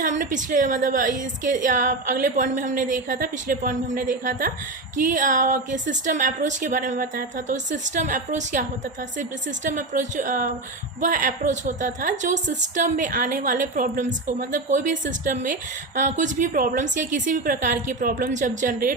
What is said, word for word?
हमने पिछले मतलब इसके अगले पॉइंट में हमने देखा था पिछले पॉइंट में हमने देखा था कि, कि सिस्टम अप्रोच के बारे में बताया था। तो सिस्टम अप्रोच क्या होता था? सिस्टम अप्रोच वह अप्रोच होता था जो सिस्टम में आने वाले प्रॉब्लम्स को, मतलब कोई भी सिस्टम में आ, कुछ भी प्रॉब्लम्स या किसी भी प्रकार की प्रॉब्लम जब जनरेट